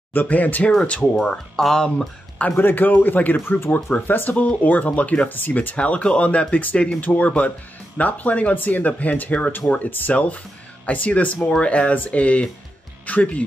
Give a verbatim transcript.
The Pantera Tour. Um, I'm gonna go if I get approved to work for a festival, or if I'm lucky enough to see Metallica on that big stadium tour, but not planning on seeing the Pantera Tour itself. I see this more as a tribute